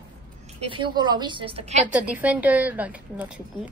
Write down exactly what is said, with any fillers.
If Hugo Lloris is the captain. But the defender, like, not too good.